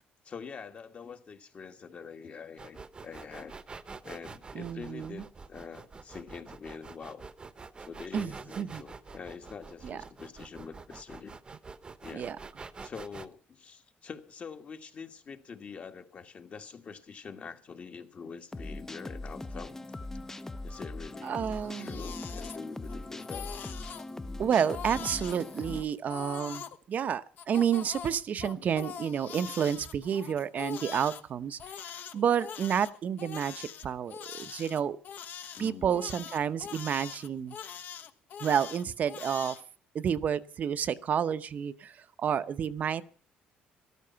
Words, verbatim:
So yeah, that, that was the experience that, that I, I I I had, and it really did Mhm. uh, sink into me. And wow, but it is really true. Uh, it's not just for Yeah. superstition, but it's really yeah. Yeah. So so so which leads me to the other question: does superstition actually influence behavior and outcome? Is it really Um, true, and do you believe in that? well, absolutely. Um, yeah. I mean, superstition can, you know, influence behavior and the outcomes, but not in the magic powers. You know, people Mm, sometimes imagine, well, instead of they work through psychology, or they might